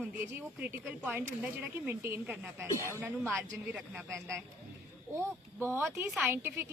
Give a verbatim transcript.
ਹੁੰਦੀ ਹੈ ਜੀ, ਉਹ ਕ੍ਰਿਟੀਕਲ ਪੁਆਇੰਟ ਹੁੰਦਾ ਜਿਹੜਾ ਕਿ ਮੇਨਟੇਨ ਕਰਨਾ ਪੈਂਦਾ ਹੈ, ਉਹਨਾਂ ਨੂੰ ਮਾਰਜਨ ਵੀ ਰੱਖਣਾ ਪੈਂਦਾ ਹੈ। ਉਹ ਬਹੁਤ ਹੀ ਸਾਇੰਟੀਫਿਕ